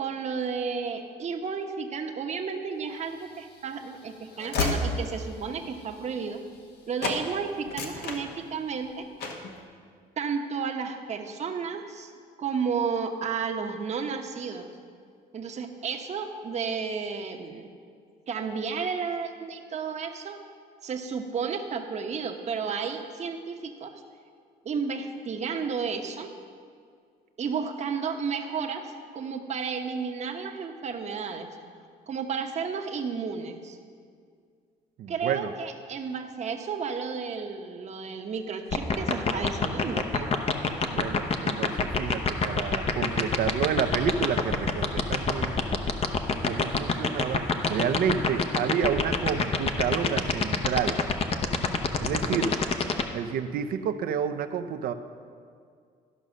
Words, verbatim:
Con lo de ir modificando, obviamente ya es algo que, está, que están haciendo y que se supone que está prohibido, lo de ir modificando genéticamente tanto a las personas como a los no nacidos. Entonces, eso de cambiar el A D N y todo eso, se supone que está prohibido, pero hay científicos investigando eso y buscando mejoras como para eliminar las enfermedades, como para hacernos inmunes. Creo bueno. que en base a eso va lo del, lo del microchip que se está diciendo. Para completarlo en la película que funcionaba, realmente había una computadora central. Es decir, el científico creó una computadora